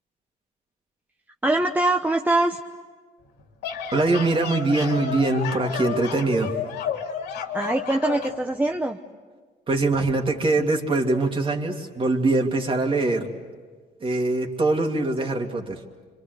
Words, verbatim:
Hola Mateo, ¿cómo estás? Hola, Dios, mira, muy bien, muy bien, por aquí entretenido. Ay, cuéntame qué estás haciendo. Pues imagínate que después de muchos años volví a empezar a leer eh, todos los libros de Harry Potter.